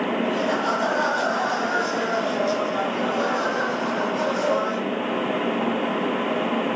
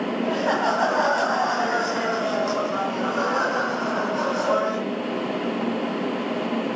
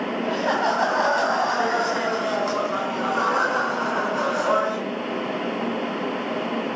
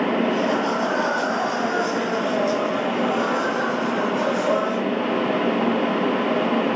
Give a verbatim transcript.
(no speech)